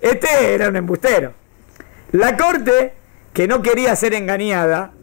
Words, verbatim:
Este era un embustero. La corte, que no quería ser engañada,